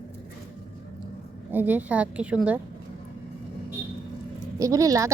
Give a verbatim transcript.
এই যে শাক কি সুন্দর, এগুলি লাগা